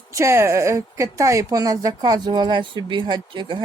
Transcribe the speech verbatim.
Ще Китай по нас заказувала собі